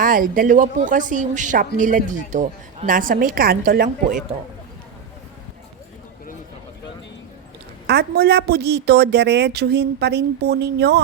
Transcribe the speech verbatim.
Dalawa po kasi yung shop nila dito. Nasa may kanto lang po ito. At mula po dito, diretsuhin pa rin po ninyo